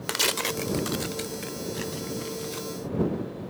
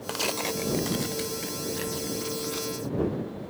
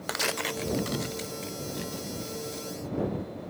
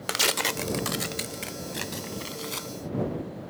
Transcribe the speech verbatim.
(no speech)